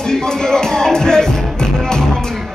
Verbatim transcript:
Deep under the armpits.